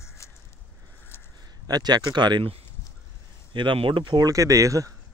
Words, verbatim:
ਆ ਚੈੱਕ ਕਰ ਇਹਨੂੰ, ਇਹਦਾ ਮੁੱਢ ਫੋਲ ਕੇ ਦੇਖ।